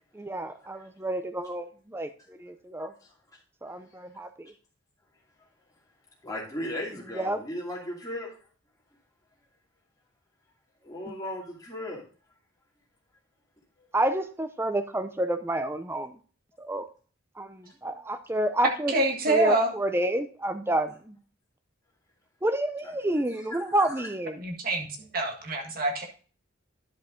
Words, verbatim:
Yeah, I was ready to go home like three days ago, so I'm very happy. Like three days ago? Yep. You didn't like your trip? What was wrong with the trip? I just prefer the comfort of my own home. So um, after I after can't three or tell. four days, I'm done. What do you mean? What does that mean? You can't tell. I mean, I said I can't.